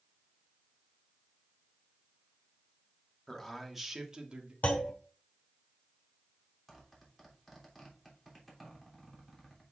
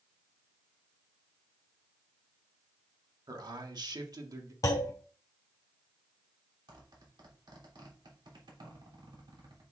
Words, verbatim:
Her eyes shifted their gaze.